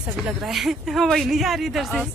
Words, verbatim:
सभी लग रहा है वही नहीं जा रही इधर से।